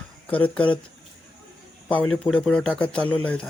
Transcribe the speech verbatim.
करत करत पावले पुढे पुढे टाकत चाललेलो आहेत.